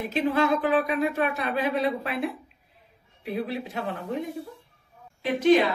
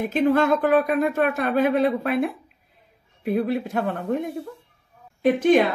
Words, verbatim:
ঢেঁকী নোহোৱাসকলৰ কাৰণেতো আৰু তাৰ বাহিৰে বেলেগ উপায় নাই। বিহু বুলি পিঠা বনাবই লাগিব। এতিয়া